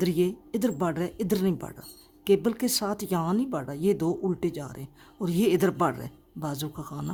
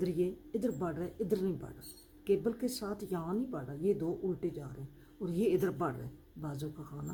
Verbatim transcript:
इधर ये इधर बढ़ रहा है, इधर नहीं बढ़ रहा, केबल के साथ यहाँ नहीं बढ़ रहा, ये दो उल्टे जा रहे हैं और ये इधर बढ़ रहे हैं। बाजू का खाना